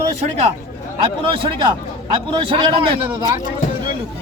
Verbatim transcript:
পনেরোশো টাকা আর পনেরোশো টাকা আর পনেরোশো টাকা